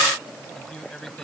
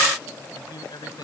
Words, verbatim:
and do everything.